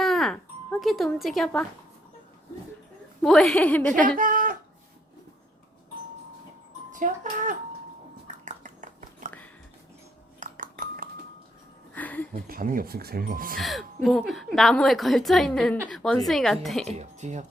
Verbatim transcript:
बाकी तुमचे क्या पा बोए बेटा 반응이 없으니까 재미가 없어. 뭐 나무에 걸쳐 있는 원숭이 같아.